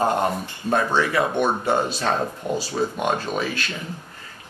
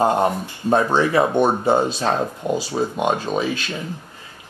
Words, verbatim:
Um, my breakout board does have pulse width modulation,